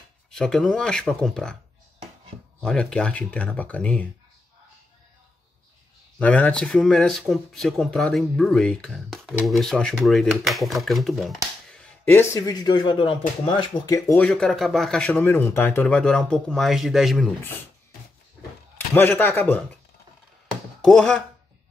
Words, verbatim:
Só que eu não acho para comprar. Olha que arte interna bacaninha. Na verdade, esse filme merece comp ser comprado em Blu-ray, cara. Eu vou ver se eu acho o Blu-ray dele para comprar, porque é muito bom. Esse vídeo de hoje vai durar um pouco mais, porque hoje eu quero acabar a caixa número um, tá? Então ele vai durar um pouco mais de dez minutos. Mas já tá acabando. Corra